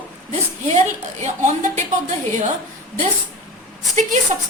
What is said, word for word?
this hair, on the tip of the hair, this sticky substance